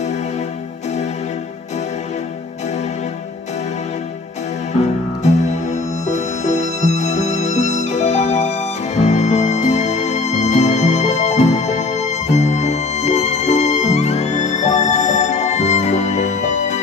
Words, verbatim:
(no speech)